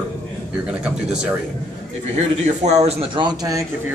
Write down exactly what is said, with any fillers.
You're going to come through this area. If you're here to do your four hours in the drunk tank, if you're